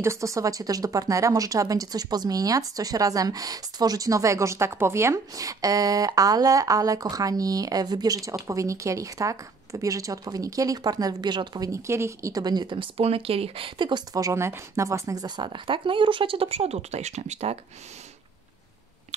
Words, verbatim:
dostosować się też do partnera. Może trzeba będzie coś pozmieniać, coś razem stworzyć nowego, że tak powiem, ale, ale kochani, wybierzecie odpowiedni kielich, tak? Wybierzecie odpowiedni kielich, partner wybierze odpowiedni kielich i to będzie ten wspólny kielich, tylko stworzony na własnych zasadach, tak? No i ruszacie do przodu tutaj z czymś, tak?